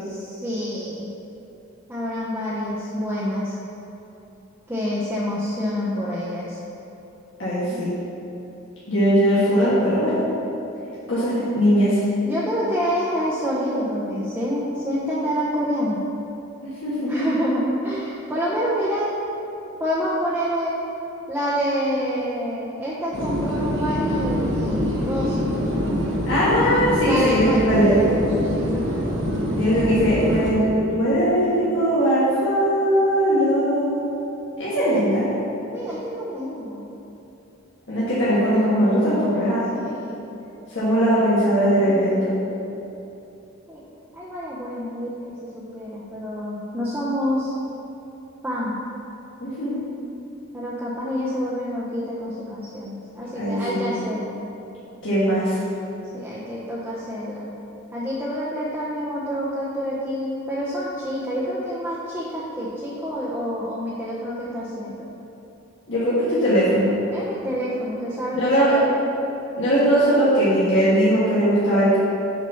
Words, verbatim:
Sí, habrán varias buenas que se emocionan por ellas. Ay, sí. Yo he hecho de fútbol, pero bueno, cosas de niñez. Yo creo que ellas es solito, porque sí, sí entenderán coreano. Por lo menos, mira, podemos poner la de esta con Bruno Mars y Rosy. Ah, sí, sí, me parece. Tiene que dice, When, wherever you go, I'll follow. Esa es linda. Sí, esa es bonita. Bueno, es que también conozco más otras porque ajá, Sí, somos las organizadoras del evento. sí. Hay varias buenas ahí que se superan, pero no somos fan. Pero capaz ella se vuelve loquita con sus canciones. Así que Ay, hay que sí. hacerlo. ¿Qué más? Sí, hay que tocar hacerlo. Aquí te voy a prestar mismo otro captura aquí, pero son chicas. Yo creo que hay más chicas que chicos o, o mi teléfono que está haciendo. Yo creo que es tu teléfono. Es mi teléfono que sabe. No lo, no lo conozco lo que, que él dijo que le gustaba el